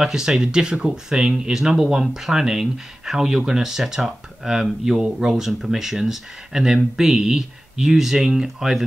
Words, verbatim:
Like I say, the difficult thing is, number one, planning how you're going to set up um, your roles and permissions, and then B, using either